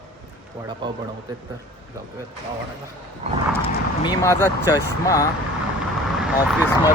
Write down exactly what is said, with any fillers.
वडापाव बनवते तर जाऊयात पाव आणायला. मी माझा चष्मा ऑफिसमध्ये